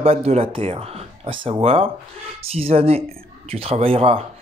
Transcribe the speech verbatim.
Bâte de la terre, à savoir, six années, tu travailleras